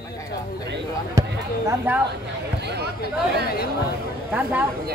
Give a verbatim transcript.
Cam sao? Cam sao?